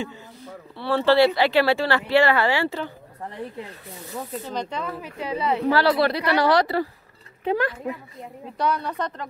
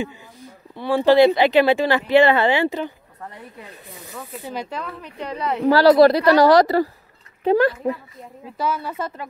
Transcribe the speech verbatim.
Un montón de... Hay que meter unas piedras adentro. Se metemos mi tela. Malos gorditos nosotros. ¿Qué más? Pues? Y todos nosotros